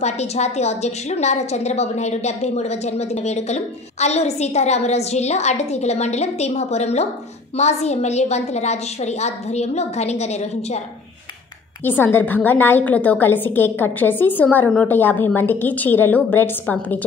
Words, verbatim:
Party జాతీయ అధ్యక్షులు నారా చంద్రబాబు నాయుడు డెబ్బై మూడవ జన్మదిన వేడుకలు అల్లూరి సీతారామరాజు జిల్లా అడ్డతీగల మండలం తిమ్మాపురంలో మాజీ ఎమ్మెల్యే వంతల రాజేశ్వరి ఆధ్వర్యంలో ఘనంగా నిర్వహించారు. ఈ సందర్భంగా నాయకులతో కలిసి కేక్ కట్ చేసి సుమారు నూట యాభై మందికి చీరలు, బ్రెడ్స్ పంపిణీ